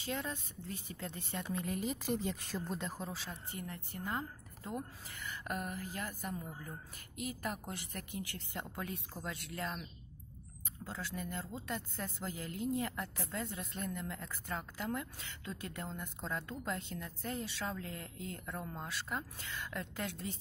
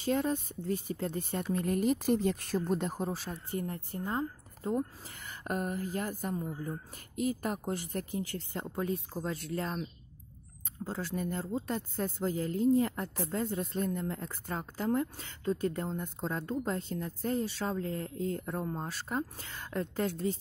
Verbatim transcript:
Ще раз, двісті п'ятдесят мілілітрів, якщо буде хороша акційна ціна, то е, я замовлю. І також закінчився ополіскувач для порожнини рота. Це своя лінія АТБ з рослинними екстрактами. Тут іде у нас кора дуба, ехінацея, шавлія і ромашка. Теж двісті